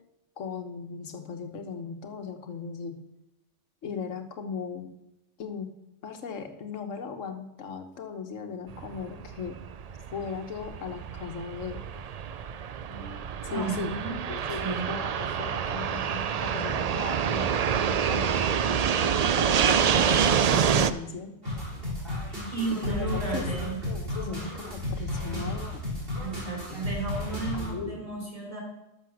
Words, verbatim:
con mis papás siempre salían todos o cosas así. Y él era como, y, parce, no me lo aguantaba todos los días, era como que fuera yo a la casa de él. Sí, sí, sí, él era, él era completamente una persona rara y él completamente extrovertido, pero en esencia. Y Y de usted verdad que sí, seguramente como que se siente como presionado a, a, a deja uno de, de emocionar.